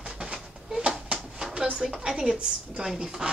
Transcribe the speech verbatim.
Mostly. I think it's going to be fine.